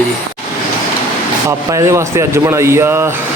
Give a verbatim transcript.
जी ਆਪਾਂ ਇਹਦੇ ਵਾਸਤੇ ਅੱਜ ਬਣਾਈ ਆ